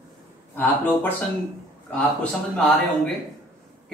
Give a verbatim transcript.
आप लोग प्रश्न आपको समझ में आ रहे होंगे।